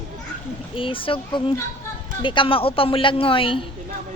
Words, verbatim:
Isog pong di ka maupamulangoy.